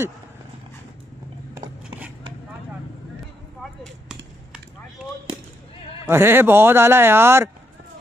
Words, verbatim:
अरे बहुत आला यार।